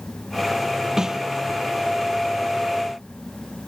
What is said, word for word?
(no speech)